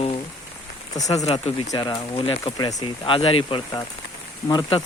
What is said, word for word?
तसाच राहतो बिचारा, ओल्या कपड्यासहित आजारी पडतात, मरतात